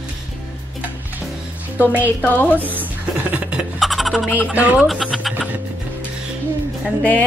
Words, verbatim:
tomatoes, tomatoes, and then